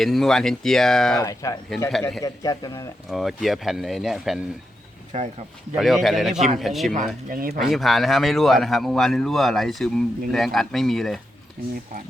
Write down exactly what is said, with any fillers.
เห็นเมื่อวานเห็นเจียเห็นแผ่นแจ๊ดตัวนั้นแหละอ๋อเจียแผ่นไอ้นี่แผ่นใช่ครับเขาเรียกว่าแผ่นอะไรนะชิมแผ่นชิมนะอย่างนี้ผ่านนะฮะไม่รั่วนะครับเมื่อวานนี้รั่วไหลซึมแรงอัดไม่มีเลยอย่างนี้ผ่าน